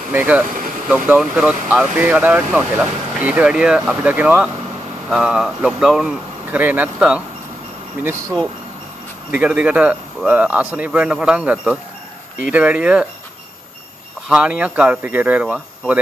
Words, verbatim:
මේක ලොක්ඩවුන් කරොත් ආර්ථිකය කඩා වැටෙනවා කියලා. ඊට වැඩිය අපි දකිනවා ලොක්ඩවුන් කරේ නැත්නම් මිනිස්සු දිගට දිගට අසනීප වෙන්න පටන් ගත්තොත් ඊට වැඩිය හානියක් ආර්ථිකයට වෙනවා. මොකද